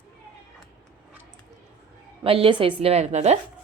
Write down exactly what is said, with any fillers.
വലിയ സൈസിൽ വരുന്നത്.